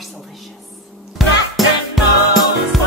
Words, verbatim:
delicious.